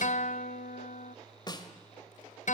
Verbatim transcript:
(no speech)